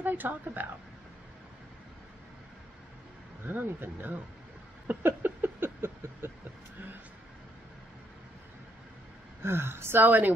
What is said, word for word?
What did I talk about? I don't even know. So anyway.